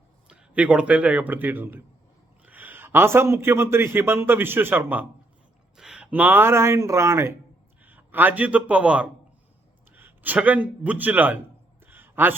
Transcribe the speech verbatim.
ഈ കോടതിയിൽ രേഖപ്പെടുത്തിയിട്ടുണ്ട്. ആസാം മുഖ്യമന്ത്രി ഹിമന്ത വിശ്വ ശർമ്മ, നാരായൺ റാണെ, അജിത് പവാർ, ഛഗൻ ഭുജ്ലാൽ,